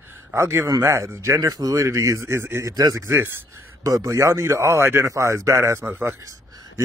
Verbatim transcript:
I'll give them that. Gender fluidity is, is it does exist. But but y'all need to all identify as badass motherfuckers.